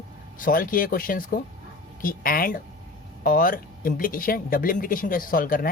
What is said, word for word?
solve किए questions को कि एंड और इम्प्लीकेशन, डबल इम्प्लीकेशन कैसे सॉल्व करना है